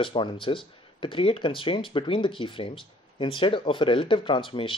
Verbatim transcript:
correspondence is to create constraints between the keyframes instead of a relative transformation